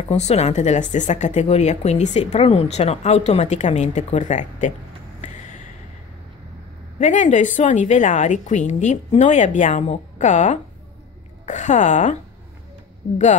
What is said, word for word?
consonante della stessa categoria, quindi si pronunciano automaticamente corrette. Venendo ai suoni velari, quindi noi abbiamo k, k, g,